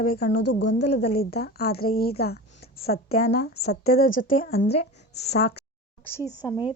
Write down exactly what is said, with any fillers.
ಅನ್ನೋದು ಗೊಂದಲದಲ್ಲಿದ್ದ. ಆದರೆ ಈಗ ಸತ್ಯನ ಸತ್ಯದ ಜೊತೆ ಅಂದರೆ ಸಾಕ್ಷಿ ಸಮೇತ